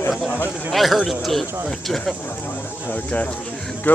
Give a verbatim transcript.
I heard it did. But, uh, okay. Good.